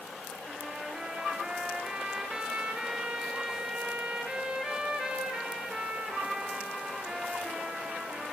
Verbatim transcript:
(no speech)